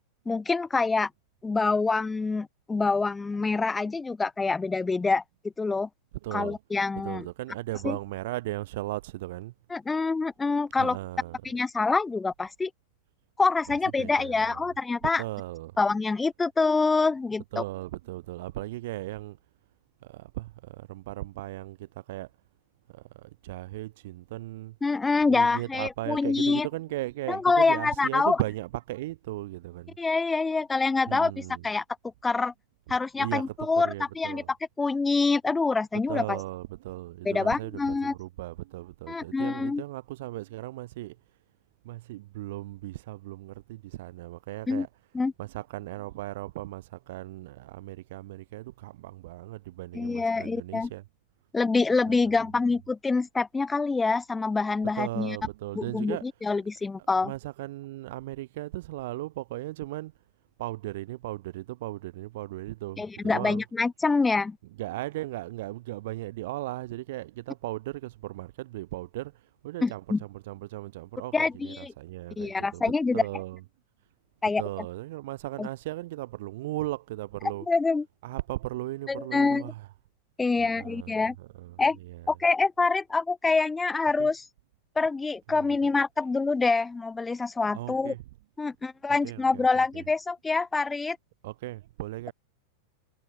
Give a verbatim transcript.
Mungkin kayak bawang bawang merah aja juga kayak beda-beda gitu loh. Betul, Kalau betul yang betul, kan apa ada sih bawang merah, ada yang shallots itu kan? mhm mhm, kalau kita Heeh, pakainya salah juga pasti, "Kok rasanya pasti beda beda. ya? Oh ternyata Betul, bawang yang itu tuh," gitu. betul betul betul, apalagi kayak yang, eee, apa, eee, rempah-rempah yang kita kayak, eee, jahe, jinten, Mhm, kunyit, jahe, apa ya, kayak kunyit, gitu-gitu kan kayak kayak kan kalau kita di yang nggak Asia tahu itu banyak pakai itu gitu kan. iya iya iya, kalau yang nggak tahu bisa Mhm, kayak ketuker, harusnya iya ketuker, kencur ya tapi yang betul. dipakai kunyit, aduh rasanya udah pasti Betul betul, itu beda rasanya udah pasti banget. berubah, betul betul betul. Itu yang itu Mhm, yang aku sampai sekarang masih masih belum bisa, belum ngerti di sana. Makanya kayak mhm, masakan Eropa-Eropa, masakan Amerika-Amerika itu gampang banget dibandingin iya masakan iya. Indonesia. Lebih lebih Mm-mm. gampang ngikutin stepnya kali ya, sama bahan-bahannya, Betul betul, dan juga bumbu-bumbunya jauh lebih simpel. masakan Amerika itu selalu pokoknya cuman powder ini, powder itu, powder ini, powder itu Iya, nggak doang. banyak macam ya. Nggak ada, nggak nggak nggak banyak diolah, jadi kayak kita powder ke supermarket beli powder, udah campur campur campur campur campur, oh kayak Jadi, gini rasanya, kayak iya gitu, rasanya juga betul enak kayak betul. ikan. Tapi kalau masakan Asia kan kita perlu ngulek, kita perlu apa, perlu ini, perlu itu, Bener. wah. Iya, Heeh, iya. heeh, Eh, iya. oke, eh Farid, aku kayaknya harus pergi ke Hmm. minimarket dulu deh, mau beli sesuatu. Oke Mm-mm, oke lanjut oke ngobrol oke lagi oke besok ya, Farid. oke, boleh kan.